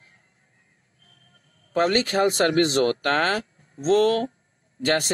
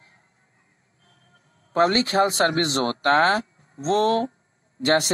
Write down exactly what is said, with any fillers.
public health service जो होता है वो जैसे